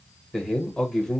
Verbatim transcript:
to him or give him